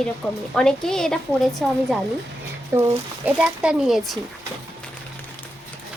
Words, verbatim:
এরকমই অনেকেই এটা পরেছে আমি জানি। তো এটা একটা নিয়েছি,